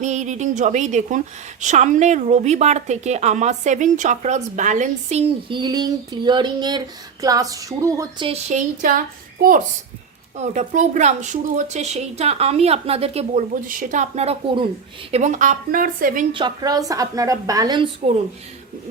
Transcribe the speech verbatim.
এই রিডিং যবেই দেখুন সামনের রবিবার থেকে আমার seven chakras balancing healing ক্লিয়ারিংয়ের class শুরু হচ্ছে, সেইটা কোর্স ওটা প্রোগ্রাম শুরু হচ্ছে, সেইটা আমি আপনাদেরকে বলবো যে সেটা আপনারা করুন এবং আপনার সেভেন চাক্রাস আপনারা ব্যালেন্স করুন।